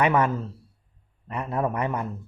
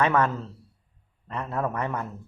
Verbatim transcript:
ไม้มันนะน้ำดอกไม้มัน